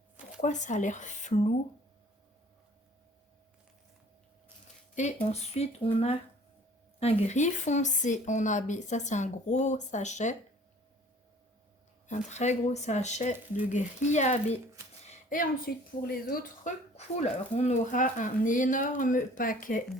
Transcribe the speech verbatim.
Pourquoi ça a l'air flou? Et ensuite, on a un gris foncé en habit. Ça, c'est un gros sachet. Un très gros sachet de gris à habit. Et ensuite, pour les autres couleurs, on aura un énorme paquet